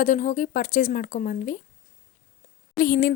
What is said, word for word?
ಅದನ್ನು ಹೋಗಿ ಪರ್ಚೇಸ್ ಮಾಡ್ಕೊಂಬಂದ್ವಿ. ಹಿಂದಿನ